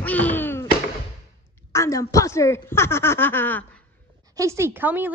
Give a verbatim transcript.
I'm the imposter. Hey, Steve, call me.